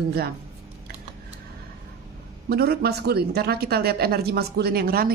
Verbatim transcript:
Enggak. Menurut maskulin, karena kita lihat energi maskulin yang running